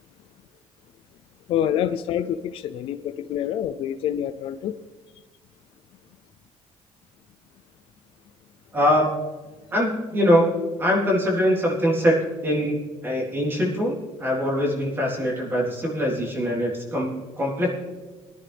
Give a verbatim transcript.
Oh, I love historical fiction. Any particular era or region you are drawn to? Uh, I'm, you know, I'm considering something set in uh, ancient Rome. I've always been fascinated by the civilization and its com- complex